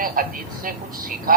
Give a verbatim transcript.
हदीस से कुछ सीखा